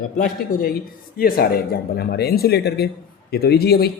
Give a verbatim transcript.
Plastic हो जाएगी। ये सारे एग्जाम्पल हमारे इंसुलेटर के। ये तो ईजी है भाई।